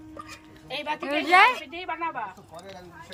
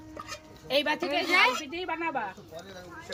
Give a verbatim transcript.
এই বাটিতে বানাবা